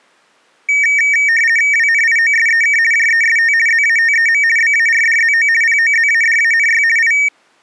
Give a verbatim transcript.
(no speech)